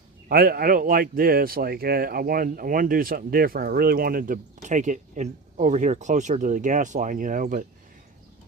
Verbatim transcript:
I, I don't like this. Like, uh, I want I want to do something different. I really wanted to take it in, over here closer to the gas line, you know, but